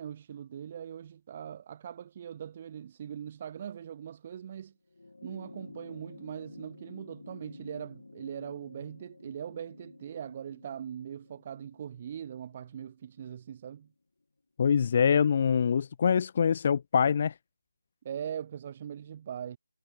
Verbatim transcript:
é o estilo dele. Aí hoje tá, acaba que eu da ele, sigo ele no Instagram, vejo algumas coisas, mas não acompanho muito mais assim, não, porque ele mudou totalmente. Ele era, ele era o B R T T, ele é o B R T T, agora ele tá meio focado em corrida, uma parte meio fitness assim, sabe? Pois é, eu não. Eu conheço, conheço, é o pai, né? É, o pessoal chama ele de pai.